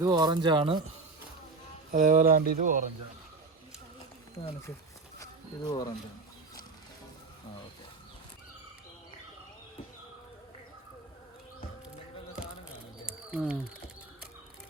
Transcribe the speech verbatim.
ഇത് ഓറഞ്ചാണ്, അതേപോലെ ആണ്ട് ഇത് ഓറഞ്ചാണ്. കാണിച്ച് ഇത് ഓറഞ്ചാണ്. ആ ഓക്കെ.